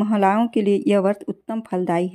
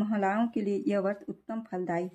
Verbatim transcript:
महिलाओं के लिए यह व्रत उत्तम फलदायी है।